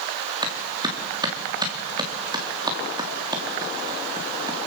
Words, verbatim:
(no speech)